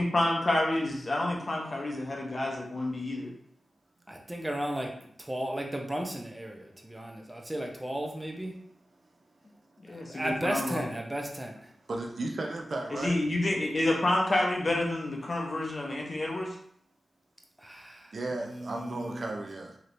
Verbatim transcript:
Prime Kyrie is, I don't think Prime Kyrie is ahead of guys like Wemby either. I think around like twelve, like the Brunson area, to be honest. I'd say like twelve maybe. Yeah, at best ten, at best ten. But you said impact, right? Is he, you think, is a Prime Kyrie better than the current version of Anthony Edwards? Yeah, I'm going with Kyrie, yeah.